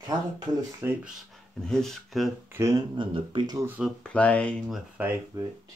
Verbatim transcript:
caterpillar sleeps in his cocoon and the beetles are playing their favourite